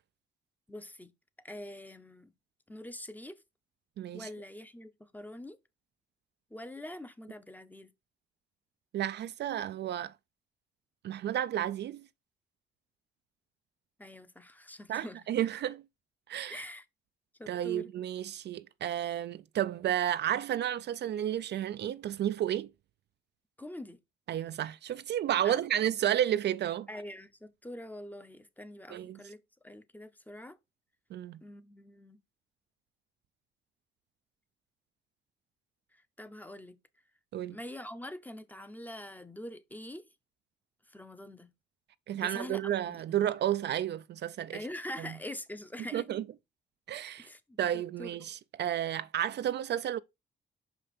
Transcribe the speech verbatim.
بصي، آم... نور الشريف ماشي. ولا يحيى الفخراني ولا محمود عبد العزيز؟ لا، حاسة هو محمود عبد العزيز. ايوه صح صح. شطور. ايوه. شطور. طيب ماشي. أم... طب عارفة نوع مسلسل نيللي وشيرين ايه؟ تصنيفه ايه؟ كوميدي. ايوه صح، شفتي بعوضك عن السؤال اللي فات اهو. ايوه شطورة والله. استني بقى افكر ماشي. لك في سؤال كده بسرعة. مم. مم. طب هقولك، قولي. مي عمر كانت عاملة دور ايه في رمضان ده؟ كانت ده عاملة سهل دور قوي. دور رقاصة، ايوه، في مسلسل ايش. ايوه ايش ايش أيوة. طيب شطورة. ماشي. آه عارفة طب مسلسل